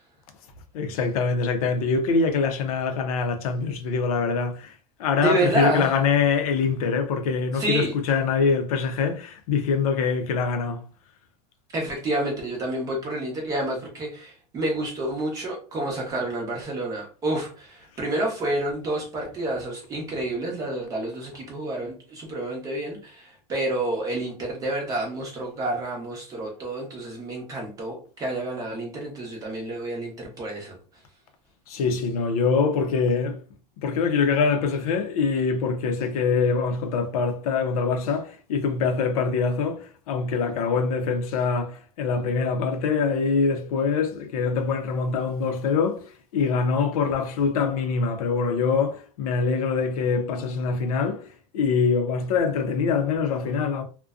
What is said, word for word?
Exactamente, exactamente. Yo quería que el Arsenal ganara la Champions, si te digo la verdad. Ahora ¿De prefiero verdad? que la gane el Inter, ¿eh? Porque no quiero Sí, escuchar a nadie del P S G diciendo que, que la ha ganado. efectivamente, yo también voy por el Inter y además porque me gustó mucho cómo sacaron al Barcelona. Uf, primero fueron dos partidazos increíbles, la verdad los dos equipos jugaron supremamente bien, pero el Inter de verdad mostró garra, mostró todo, entonces me encantó que haya ganado el Inter, entonces yo también le doy al Inter por eso. Sí, sí, no, yo porque, porque no quiero que gane el P S G y porque sé que vamos contra el, Barça, contra el Barça, hizo un pedazo de partidazo, aunque la cagó en defensa en la primera parte, ahí después que no te pueden remontar un dos cero y ganó por la absoluta mínima, pero bueno, yo me alegro de que pasas en la final y va a estar entretenida al menos la final, ¿no?